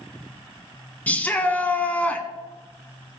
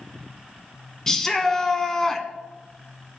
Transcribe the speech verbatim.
Shit!